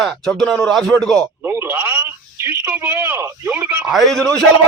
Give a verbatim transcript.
చెప్తున్నాను, రాసి పెట్టుకో. ఐదు నిమిషాలు